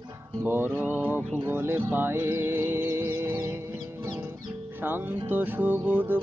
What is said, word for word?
বরফ গলে পায়ে শান্ত সবুজ